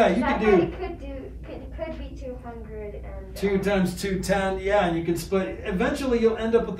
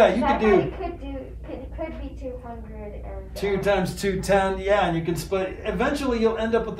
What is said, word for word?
Yeah, you that could do. Could do could, could be two hundred and. Two um, times two ten, yeah, and you can split. Eventually, you'll end up with.